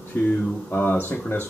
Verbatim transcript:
to uh, synchronous